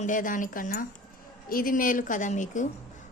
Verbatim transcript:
ఉండేదానికన్నా ఇది మేలు కదా మీకు.